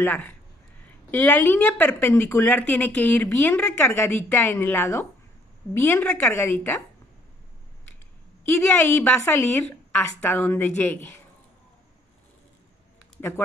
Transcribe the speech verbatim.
La línea perpendicular tiene que ir bien recargadita en el lado, bien recargadita, y de ahí va a salir hasta donde llegue. ¿De acuerdo?